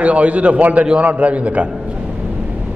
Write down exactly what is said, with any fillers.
Or is it a fault that you are not driving the car?